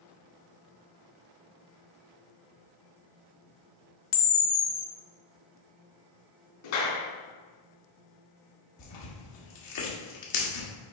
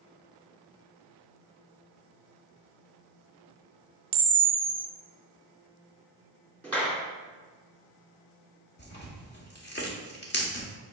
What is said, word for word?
(no speech)